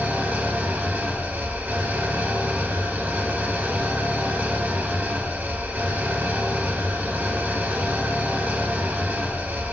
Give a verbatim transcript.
(no speech)